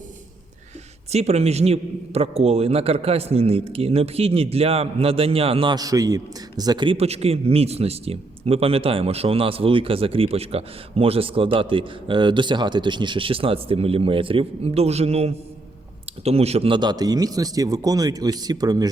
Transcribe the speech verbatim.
Ці проміжні проколи на каркасній нитці необхідні для надання нашої закріпочки міцності. Ми пам'ятаємо, що у нас велика закріпочка може складати, досягати точніше шістнадцять міліметрів довжину. Тому, щоб надати їй міцності, виконують ось ці проміжні